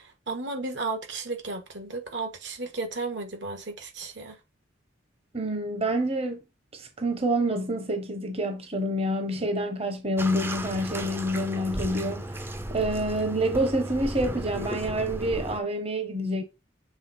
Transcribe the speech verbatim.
Ama biz altı kişilik yaptırdık. Altı kişilik yeter mi acaba sekiz kişiye? Hmm, bence sıkıntı olmasın, sekizlik yaptıralım ya. Bir şeyden kaçmayalım. Belli her şeyle ilgilerini hak ediyor. Ee, Lego setini şey yapacağım. Ben yarın bir A V M'ye gidecek